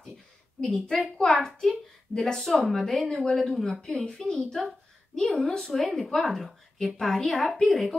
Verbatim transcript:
Quindi tre quarti della somma da n uguale ad uno a più infinito di uno su n quadro, che è pari a π